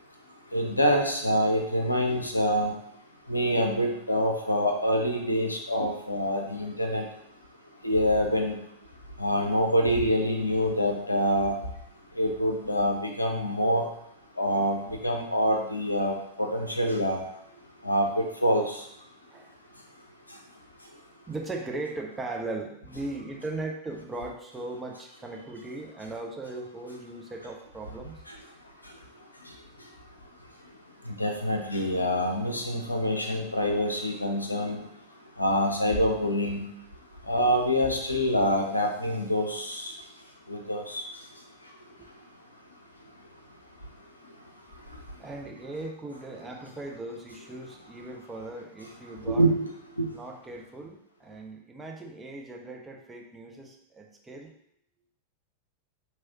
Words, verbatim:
It does. Uh, it reminds uh, me a bit of uh, early days of uh, the internet, yeah, when uh, nobody really knew that uh, it would uh, become more or become or the uh, potential uh, uh, pitfalls. That's a great parallel. The internet brought so much connectivity and also a whole new set of problems. Definitely, uh, misinformation, privacy concern, uh, cyberbullying. Uh, we are still uh, grappling those with those. And A I could amplify those issues even further if you got not careful. And imagine A I generated fake news at scale.